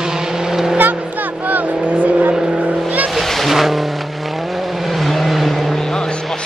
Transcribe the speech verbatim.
Tapos nga po, kasi